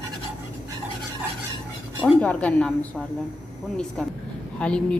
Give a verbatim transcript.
ቆንጆ አድርገን እናምሰዋለን። ቡኒ እስከ ሐሊብ